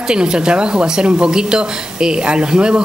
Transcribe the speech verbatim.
Nuestro trabajo va a ser un poquito eh, a los nuevos